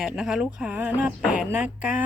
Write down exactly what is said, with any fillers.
ดนะคะลูกค้าหน้าแปดหน้าเก้า